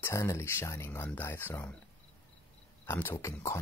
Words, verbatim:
eternally shining on thy throne. I'm talking